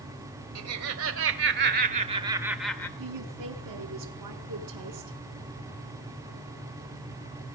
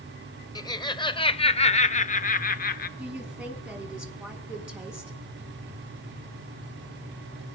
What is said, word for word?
Do you think that it is quite good taste?